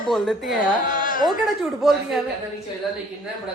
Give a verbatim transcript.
बोल देती है यार, वो केड़ा झूठ बोलदी है।